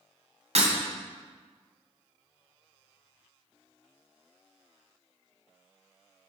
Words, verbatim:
(no speech)